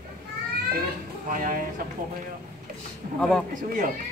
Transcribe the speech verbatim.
Kaya sepuh ya. Apa? Suyo.